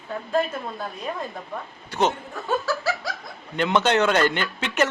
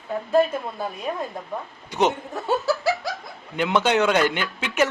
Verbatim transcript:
పెద్ద ఐటమ్ ఉండాలి. ఏమైందబ్బా? నిమ్మకాయ ఊరగాయ పిక్కల్